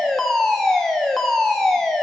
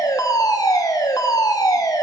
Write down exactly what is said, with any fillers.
(no speech)